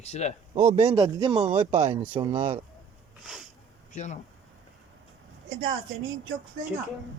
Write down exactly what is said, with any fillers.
Sila. Oh, benda, di mi o hep aynısı onlar. Canım. Eda senin çok fena. Çekin.